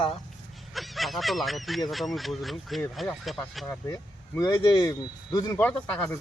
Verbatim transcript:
টাকা তো লাগে, ঠিক আছে, তো আমি বুঝলাম। দে ভাই আজকে পাঁচশো টাকা দে, মুই এই যে দুদিন পরে তো টাকা দেব।